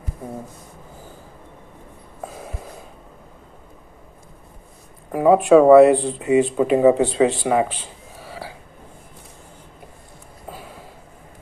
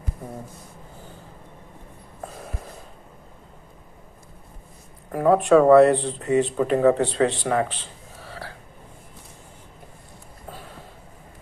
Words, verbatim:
I'm not sure why is he is putting up his face snacks.